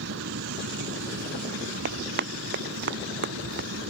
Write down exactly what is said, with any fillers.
(no speech)